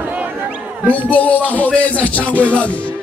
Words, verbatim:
nubwo bo baho beza cyangwa babi